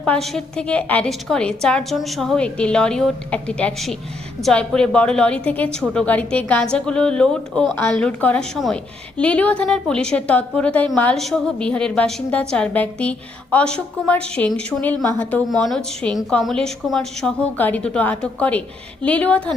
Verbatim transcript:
পাশের থেকে অ্যারেস্ট করে চারজন সহ একটি লরি ও একটি ট্যাক্সি। জয়পুরে বড় লরি থেকে ছোট গাড়িতে গাঁজাগুলো লোড ও আনলোড করার সময় লিলুয়া থানার পুলিশের তৎপরতায় মালসহ বিহারের বাসিন্দা চার ব্যক্তি অশোক কুমার সিং, সুনীল মাহাতো, মনোজ সিং, কমলেশ কুমার সহ গাড়ি দুটো আটক করে লিলুয়া থানা